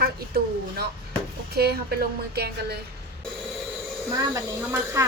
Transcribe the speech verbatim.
ผักอีตูเนาะโอเคเราไปลงมือแกงกันเลยมาบัดนี้เรามาฆ่า